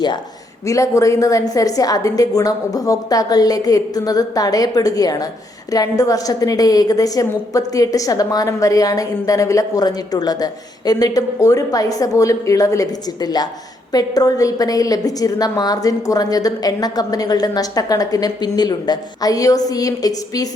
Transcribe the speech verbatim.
വില കുറയുന്നതനുസരിച്ച് അതിന്റെ ഗുണം ഉപഭോക്താക്കളിലേക്ക് എത്തുന്നത് തടയപ്പെടുകയാണ്. രണ്ടു വർഷത്തിനിടെ ഏകദേശം മുപ്പത്തിയെട്ട് ശതമാനം വരെയാണ് ഇന്ധനവില കുറഞ്ഞിട്ടുള്ളത്. എന്നിട്ടും ഒരു പൈസ പോലും ഇളവ് ലഭിച്ചിട്ടില്ല. പെട്രോൾ വിൽപ്പനയിൽ ലഭിച്ചിരുന്ന മാർജിൻ കുറഞ്ഞതും എണ്ണ കമ്പനികളുടെ നഷ്ടക്കണക്കിന് പിന്നിലുണ്ട്. ഐ ഒ സിയും എച്ച് പി